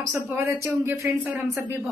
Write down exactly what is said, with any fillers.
आप सब बहुत अच्छे होंगे फ्रेंड्स, और हम सब भी